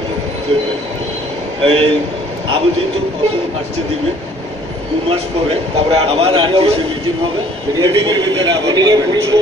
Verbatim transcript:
এই আবেদন তো প্রথম আসতে দিবে দু মাস পরে, তারপরে আবার আর মিটিং হবে, মিটিং এর ভিতরে আবার